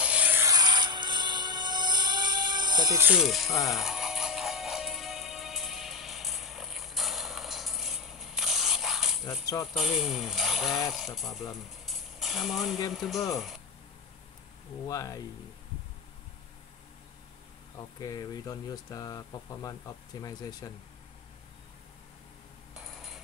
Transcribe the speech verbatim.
thirty-two. Ah. The throttling, that's the problem. Come on, game tuber. Why? Okay, we don't use the performance optimization.